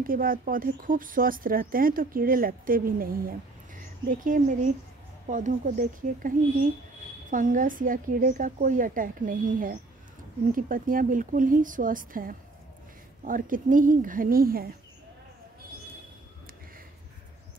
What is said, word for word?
के बाद पौधे खूब स्वस्थ रहते हैं, तो कीड़े लगते भी नहीं हैं। देखिए मेरी पौधों को देखिए, कहीं भी फंगस या कीड़े का कोई अटैक नहीं है। इनकी पत्तियां बिल्कुल ही स्वस्थ हैं और कितनी ही घनी हैं।